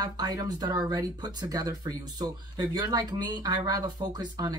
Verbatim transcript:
have items that are already put together for you. So if you're like me, I rather focus on